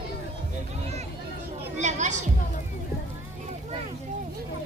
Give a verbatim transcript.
लवाशी